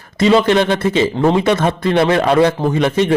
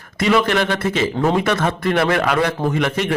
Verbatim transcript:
তিলক এলাকা থেকে নমিতা ধাত্রী নামের আরো এক মহিলাকে